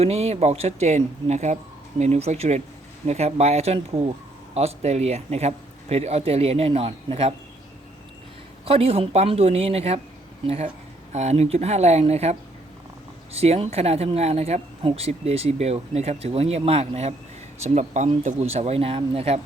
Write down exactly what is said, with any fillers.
ตัวนี้บอกชัดเจนนะครับ manufactured นะครับ by Aston Pool ออสเตรเลียนะครับผลิตออสเตรเลียแน่นอนนะครับข้อดีของปั๊มตัวนี้นะครับนะครับ หนึ่งจุดห้า แรงนะครับเสียงขณะทำงานนะครับหกสิบเดซิเบลนะครับถือว่าเงียบมากนะครับสำหรับปั๊มตระกูลสระว่ายน้ำนะครับ